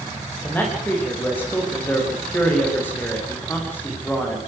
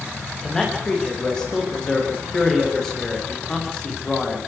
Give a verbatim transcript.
To match creatures who had still preserved the purity of her spirit, he consciously drawn